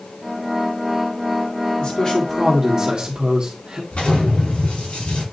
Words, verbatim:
A special providence, I suppose.